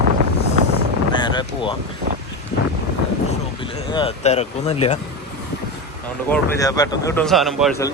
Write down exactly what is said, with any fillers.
നേരെ പോവാം. ഷോപ്പിൽ തിരക്കൊന്നുമില്ല, അതുകൊണ്ട് കുഴപ്പമില്ല, പെട്ടെന്ന് കിട്ടും സാധനം. പാഴ്സൽ